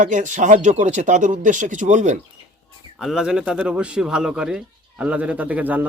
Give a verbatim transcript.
তাকে সাহায্য করেছে তাদের উদ্দেশ্যে কিছু বলবেন? আল্লাহ জানে তাদের অবশ্যই ভালো করে, আল্লাহ জানে তাদেরকে জান্নাত